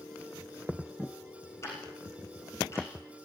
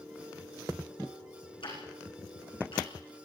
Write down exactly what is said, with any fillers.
(no speech)